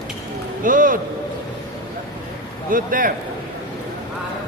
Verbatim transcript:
Good. Good there.